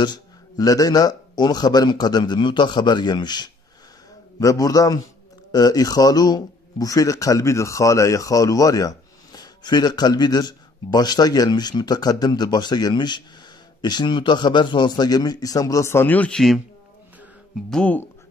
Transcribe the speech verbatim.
Ledeyna onun haberi mukaddemdir. Mübta haber gelmiş. Ve burada e, ihalu bu fiili kalbidir. Hale, ihalu var ya. Fiili kalbidir. Başta gelmiş. Mütekaddimdir. Başta gelmiş. E şimdi mübta haber sonrasına gelmiş. İnsan burada sanıyor ki bu